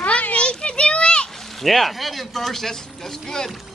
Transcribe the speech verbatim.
Want me to do it? Yeah. Go ahead in first. That's, that's good.